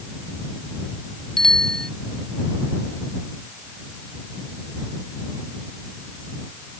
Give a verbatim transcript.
(no speech)